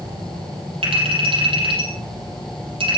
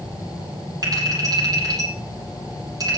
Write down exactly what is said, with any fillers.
(no speech)